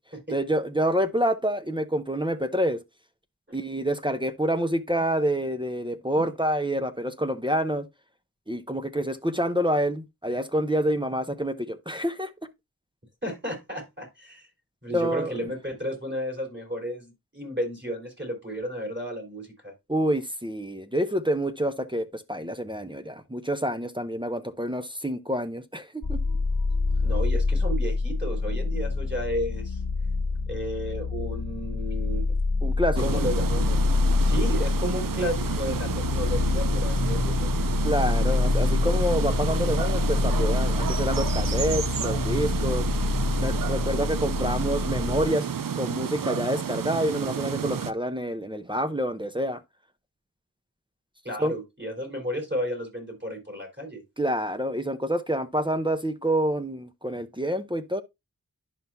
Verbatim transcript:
Entonces yo, yo ahorré plata y me compré un M P tres y descargué pura música de, de, de Porta y de raperos colombianos y como que crecí escuchándolo a él, allá a escondidas de mi mamá hasta que me pilló. Pero yo creo que el Yo, M P tres fue una de esas mejores invenciones que le pudieron haber dado a la música. uy, sí, yo disfruté mucho hasta que pues paila se me dañó ya. Muchos años también, me aguantó por unos cinco años. No, y es que son viejitos. Hoy en día eso ya es eh, un, Un ¿cómo clásico, lo llamamos? Sí, es como un clásico de la tecnología, por así decirlo. claro, así como va pasando los años, pues también antes eran los cassettes, los discos. Me recuerdo que compramos memorias con música ya descargada y uno no tenía que colocarla en el, en el bafle o donde sea. Son, Claro, y esas memorias todavía las venden por ahí por la calle. claro, y son cosas que van pasando así con, con el tiempo y todo.